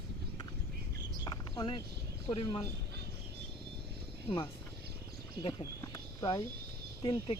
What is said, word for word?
অনেক পরিমাণ মাছ দেখেন, প্রায় তিন থেকে